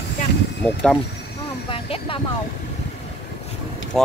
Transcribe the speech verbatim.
một trăm. Vàng kép ba màu.